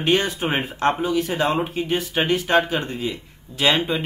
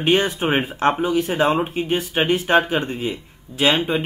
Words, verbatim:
Dear students, आप लोग इसे डाउनलोड कीजिए, स्टडी स्टार्ट कर दीजिए। जैन